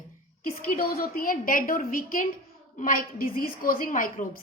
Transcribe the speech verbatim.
किसकी डोज होती है? डेड और वीकेंड डिजीज कोजिंग माइक्रोब्स